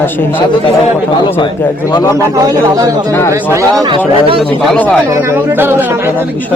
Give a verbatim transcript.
সেই হিসাবে তারা কথা বলছে একজন ভালো হয়